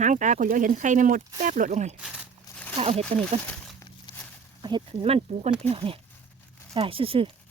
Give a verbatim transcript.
หางตาคนเดียวเห็นไข่ไม่หมดแป๊บหลดลงกันถ้าเอาเห็ดตัวนี้ก่อนเอาเห็ดมันปูก่อนพี่น้องเนี่ยได้ซื่อ